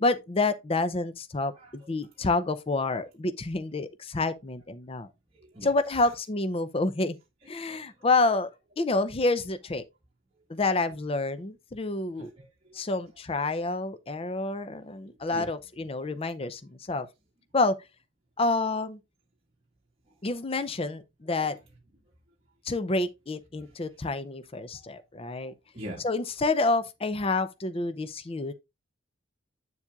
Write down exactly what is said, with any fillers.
But that doesn't stop the tug of war between the excitement and doubt. So, what Yes. helps me move away? Well, you know, here's the trick that I've learned through some trial, error, and a lot Yeah. of, you know, reminders to myself. Well, um, you've mentioned that to break it into tiny first step, right? Yeah. So instead of I have to do this huge,